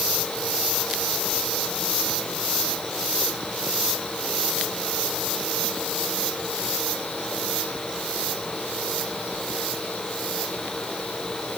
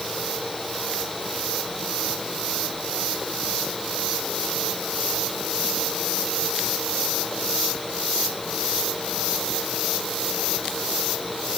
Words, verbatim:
(no speech)